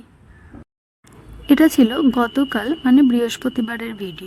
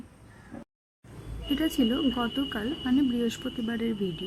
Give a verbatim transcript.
এটা ছিল গতকাল মানে বৃহস্পতিবারের ভিডিও।